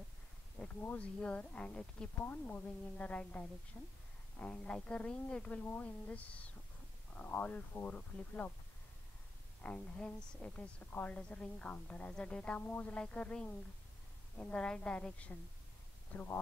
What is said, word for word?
it moves here and it keep on moving in the right direction, and like a ring it will move in this uh, all four flip-flop, and hence it is called as a ring counter. As the data moves like a ring in the right direction through all